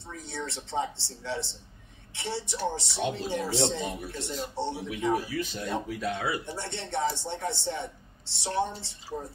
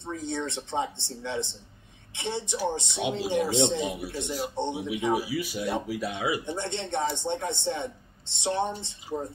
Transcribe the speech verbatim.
three years of practicing medicine. Kids are assuming they are safe because they are over the counter. We do what you say, we die early. And again, guys, like I said, SARMs were